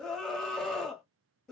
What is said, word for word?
(no speech)